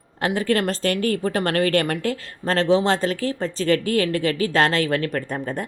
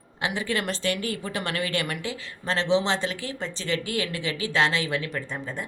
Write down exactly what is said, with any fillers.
అందరికీ నమస్తే అండి. ఈ పూట మన వీడియో ఏమంటే మన గోమాతలకి పచ్చిగడ్డి, ఎండుగడ్డి, దానా ఇవన్నీ పెడతాం కదా.